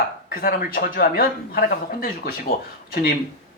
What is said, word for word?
그 사람을 저주하면 하나님 앞에서 혼내줄 것이고 주님